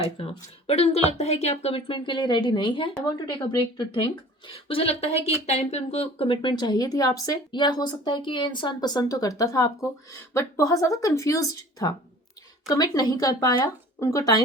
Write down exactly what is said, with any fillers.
right now, but उनको लगता है कि आप कमिटमेंट के लिए रेडी नहीं है. I want to take a break to think. मुझे लगता है कि एक टाइम पे उनको कमिटमेंट चाहिए थी आपसे, या हो सकता है कि ये इंसान पसंद तो करता था आपको बट बहुत ज़्यादा कंफ्यूज्ड था, कमिट नहीं कर पाया, उनको टाइम